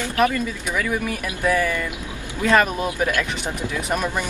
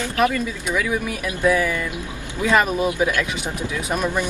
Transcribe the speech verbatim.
Happy to be get ready with me, and then we have a little bit of extra stuff to do, so I'm gonna bring